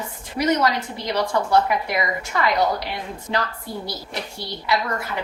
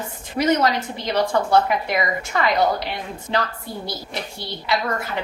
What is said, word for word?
just really wanted to be able to look at their child and not see me. If he ever had a